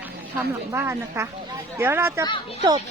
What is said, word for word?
ทำหลังบ้านนะคะเดี๋ยวเราจะจบ